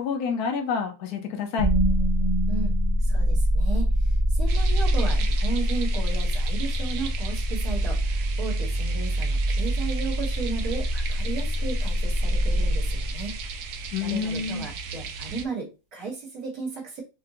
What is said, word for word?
方言があれば教えてください。うん、そうですね。専門用語は日本銀行や財務省の公式サイト、大手新聞社の経済用語集などで分かりやすく解説されているんですよね。〇〇とは、いや、〇〇解説で検索する